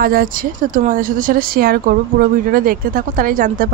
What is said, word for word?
কাজ আছে, তো তোমাদের সাথে সেটা শেয়ার করবো। পুরো ভিডিওটা দেখতে থাকো, তারাই জানতে পারো।